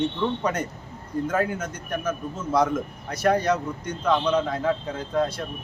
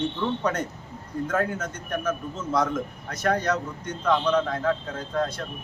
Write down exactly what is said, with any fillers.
विकृणपणे इंद्रायणी नदीत त्यांना डुबून मारलं, अशा या वृत्तींचा आम्हाला नायनाट करायचा, अशा